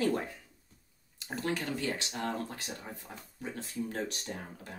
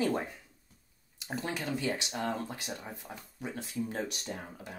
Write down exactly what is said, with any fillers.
Anyway, and Blankadam P X, um, like I said, I've, I've written a few notes down about